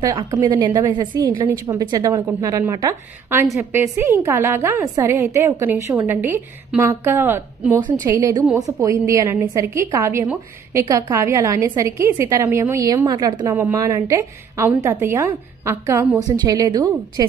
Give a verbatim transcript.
అక్క మీద నింద వేసేసి ఇంట్లో నుంచి పంపించేద్దాం అనుకుంటున్నారనమాట అని చెప్పేసి ఇంకా అలాగా సరే అయితే ఒక నిమిషం ఉండండి, మా అక్క మోసం చేయలేదు మోసపోయింది అని అనేసరికి కావ్యము ఇక కావ్య అలా అనేసరికి సీతారామయ్యము ఏం మాట్లాడుతున్నామమ్మా అని అంటే, అవును తాతయ్య అక్క మోసం చేయలేదు